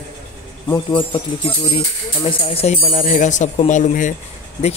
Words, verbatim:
मोटू और पतलू की जोड़ी हमेशा ऐसा ही बना रहेगा, सबको मालूम है। देखिए